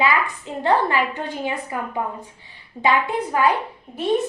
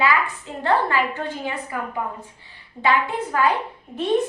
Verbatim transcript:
lacks in the nitrogenous compounds. That is why these